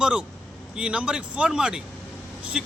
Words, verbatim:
ಈ ನಂಬರಿಗೆ ಫೋನ್ ಮಾಡಿ